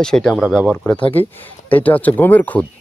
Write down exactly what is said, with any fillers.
সেটা আমরা ব্যবহার করে থাকি। এটা হচ্ছে গমের খুদ।